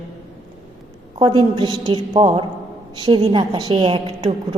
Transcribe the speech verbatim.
কদিন বৃষ্টির পর সেদিন আকাশে এক টুকরো